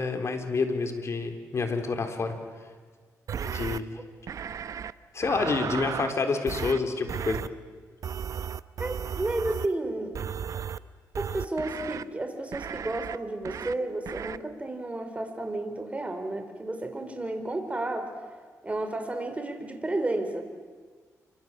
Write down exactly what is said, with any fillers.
é mais medo mesmo de me aventurar fora. De, sei lá, de, de me afastar das pessoas, esse tipo de coisa. Mas, mas assim, as pessoas, que, as pessoas que gostam de você, você nunca tem um afastamento real, né? Porque você continua em contato, é um afastamento de, de presença.